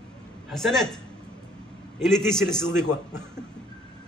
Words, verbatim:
حسنات. Il était c'est quoi?